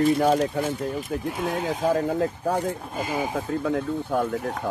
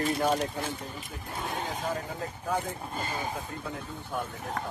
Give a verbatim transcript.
नाल खड़न थे उसके जितने सारे नल्ले ताजे तकरीबन दो साल दे